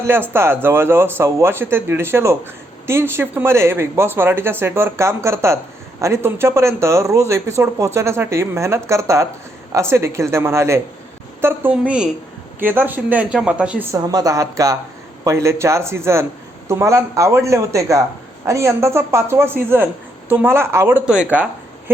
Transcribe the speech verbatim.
असतात. जवळजवळ सव्वाशे ते दीडशे लोक तीन शिफ्टमध्ये बिग बॉस मराठीच्या सेटवर काम करतात आणि तुमच्यापर्यंत रोज एपिसोड पोहोचवण्यासाठी मेहनत करतात असे देखील ते म्हणाले. तर तुम्ही केदार शिंदे यांच्या मताशी सहमत आहात का? पहिले चार सीझन तुम्हाला आवडले होते का? आणि यंदाचा पाचवा सीझन तुम्हाला आवडतोय का?